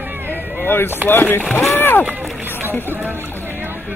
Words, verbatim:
Oh, he's slimy. Ah!